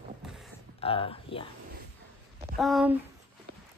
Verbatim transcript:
uh, yeah. Um,